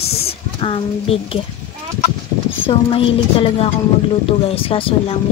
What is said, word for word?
um, big. So mahilig talaga akong magluto guys, kaso lang